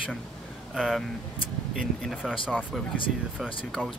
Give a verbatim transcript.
Um, in, in the first half, where we could see the first two goals.